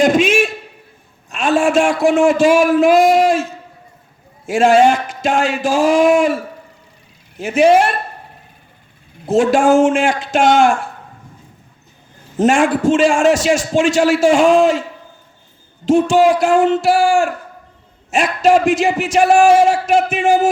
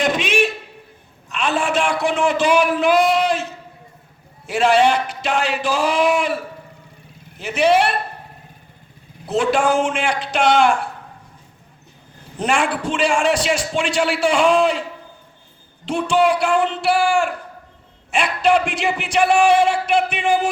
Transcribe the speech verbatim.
BJP আলাদা কোনো দল নয়, এরা একটাই দল। এদের গোডাউন একটা, নাগপুরে আরএসএস পরিচালিত হয়, দুটো কাউন্টার, একটা বিজেপি চালায় আর একটা তৃণমূল।